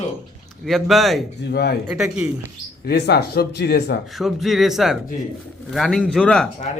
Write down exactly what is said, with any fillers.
রিয়াদ ভাই। জি ভাই। এটা কি? রেসার, সবজি রেসার। সবজি রেসার। জি। রানিং জোড়া।